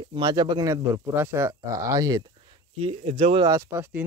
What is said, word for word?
माझ्या बघण्यात भरपूर अशा आहेत की जवळ आसपास तीन